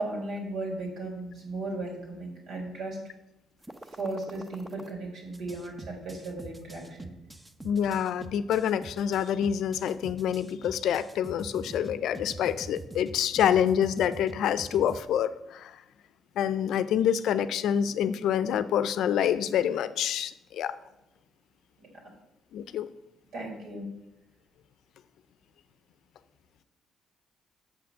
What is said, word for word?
online world becomes more welcoming and trust fosters deeper connection beyond surface level interaction. Yeah, deeper connections are the reasons I think many people stay active on social media despite its challenges that it has to offer. And I think these connections influence our personal lives very much. Yeah, Yeah. thank you. Thank you.